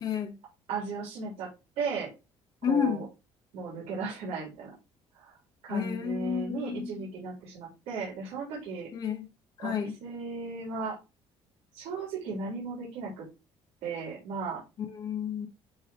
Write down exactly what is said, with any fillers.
うん、味を占めちゃってこう、うん、もう抜け出せないみたいな感じに一時期なってしまって、でその時、うんはい、私は正直何もできなくってまあ、うん